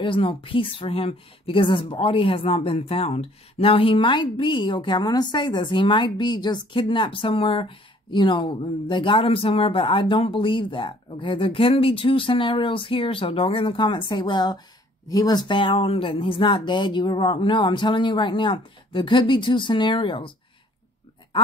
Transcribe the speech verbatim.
is no peace for him because his body has not been found. Now, he might be, okay, I'm going to say this, he might be just kidnapped somewhere, you know, they got him somewhere, but I don't believe that, okay? There can be two scenarios here, so don't get in the comments say, well, he was found and he's not dead, you were wrong. No, I'm telling you right now, there could be two scenarios.